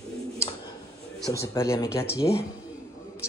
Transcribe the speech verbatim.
सबसे पहले हमें क्या चाहिए,